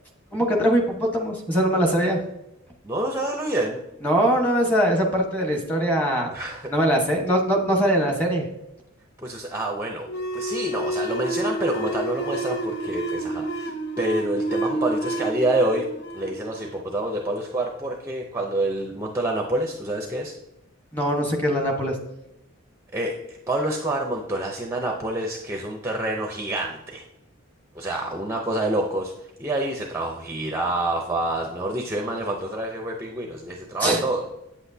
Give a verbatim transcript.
¿Cómo que trajo hipopótamos? Esa no me la sabía. No, sábalo bien. No, no, esa, esa parte de la historia no me la sé. No, no, no sale en la serie. Pues, o sea, ah, bueno, pues sí, no, o sea, lo mencionan, pero como tal no lo muestran porque, pues, ajá. Pero el tema con Pablito es que a día de hoy le dicen los hipopótamos de Pablo Escobar porque cuando él montó la Nápoles, ¿tú sabes qué es? No, no sé qué es la Nápoles. Eh, Pablo Escobar montó la hacienda Nápoles, que es un terreno gigante. O sea, una cosa de locos. Y ahí se trajo jirafas, mejor dicho, de man le faltó traer ese güey pingüinos, y se trajo de todo.